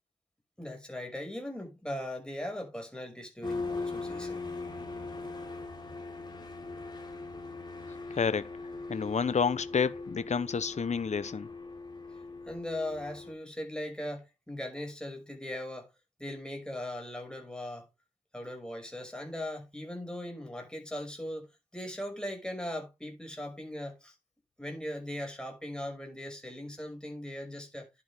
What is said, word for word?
That's right. I even uh, they have a personalities during monsoon season. Correct. And one wrong step becomes a swimming lesson. And uh, as you said, like uh, in Ganesh Chaturthi, they have uh, they'll make uh, louder wa- louder voices, and uh, even though in markets also they shout like and uh, people shopping uh, when they are, they are shopping or when they are selling something, they are just uh,